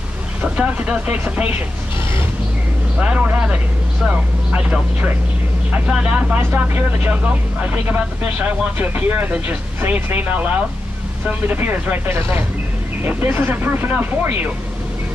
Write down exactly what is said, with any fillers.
Sometimes it does take some patience. But I don't have any, so I felt the trick. I found out if I stop here in the jungle, I think about the fish I want to appear and then just say its name out loud, suddenly it appears right then and there. If this isn't proof enough for you,